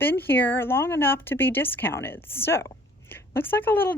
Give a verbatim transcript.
been here long enough to be discounted. So looks like a little